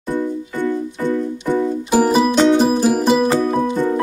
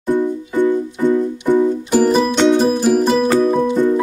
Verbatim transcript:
(no speech)